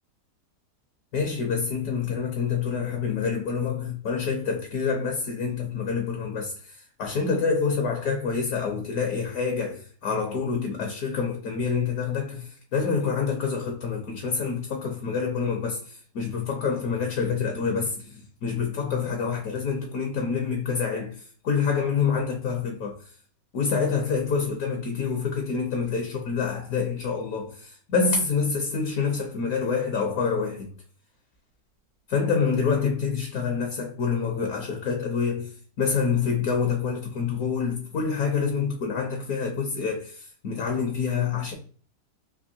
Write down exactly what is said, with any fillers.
ماشي، بس انت من كلامك ان انت بتقول انا حابب مجال البرمجه، وانا شايف تفكيرك بس ان انت في مجال البرمجه بس، عشان انت تلاقي فرصه بعد كده كويسه او تلاقي حاجه على طول وتبقى الشركه مهتميه ان انت تاخدك. لازم يكون عندك كذا خطه، ما يكونش مثلا بتفكر في مجال البرمجه بس، مش بتفكر في مجال شركات الادويه بس، مش بتفكر في حاجه واحده. لازم تكون انت ملم بكذا علم، كل حاجه منهم عندك فيها خبره، وساعتها هتلاقي فرص قدامك كتير. وفكره ان انت ما تلاقيش الشغل ده، هتلاقي ان شاء الله. بس ما تستسلمش نفسك في مجال واحد او فرع واحد. فانت من دلوقتي ابتدي تشتغل نفسك كل ما على شركات ادويه، مثلا في الجوده كواليتي كنترول، في كل حاجه لازم تكون عندك فيها جزء متعلم فيها، عشان